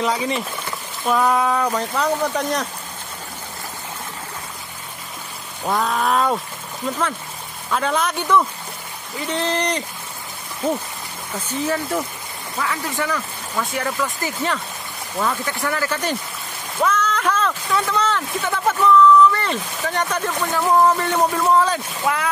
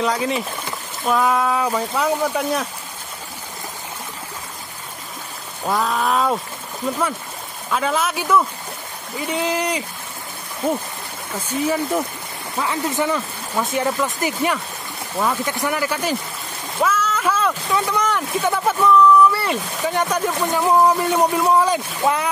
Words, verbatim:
Lagi nih. Wow, banyak banget matanya. Wow, teman-teman, ada lagi tuh. Widih. Uh, kasihan tuh. Apaan tuh di sana? Masih ada plastiknya. Wah, kita ke sana dekatin. Wow, teman-teman, kita dapat mobil. Ternyata dia punya mobil, mobil molen. Wow.